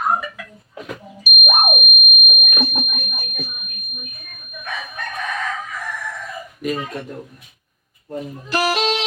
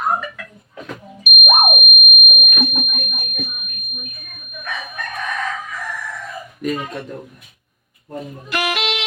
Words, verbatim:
Lihat ka daw. One more.